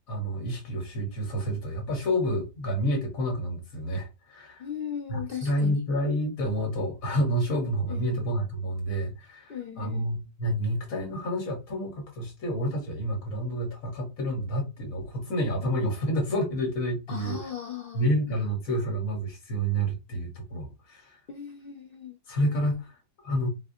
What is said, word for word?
あの、意識を集中させると、やっぱ勝負が見えてこなくなるんですよね。うーん、確かに。辛い辛いって思うと、あの、勝負の方が見えてうん。こないと思うんで、うんうん。あの、ね、肉体の話はともかくとして、俺たちは今グラウンドで戦ってるんだっていうのを、こう常に頭に思い出さないといけないっていう、メああ。ンタルの強さがまず必要になるっていうところ。うんうんうん。それから、あの